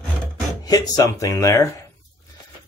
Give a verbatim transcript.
hit something there.